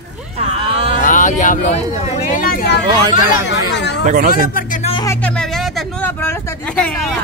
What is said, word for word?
Ah, diablo. ¿Te conocen? Porque no dejé que me viera desnuda, pero ahora está diciendo.